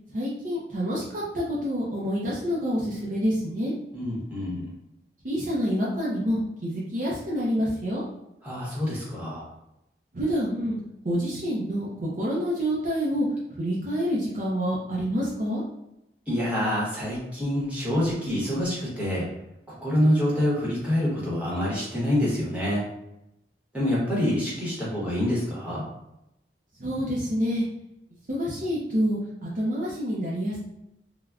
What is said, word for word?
最近楽しかったことを思い出すのがおすすめですね。うんうん。小さな違和感にも気づきやすくなりますよ。ああ、そうですか。普段、ご自身の心の状態を振り返る時間はありますか？いやー、最近正直忙しくて、心の状態を振り返ることはあまりしてないんですよね。でもやっぱり意識した方がいいんですか？そうですね。忙しいと後回しになりやすい。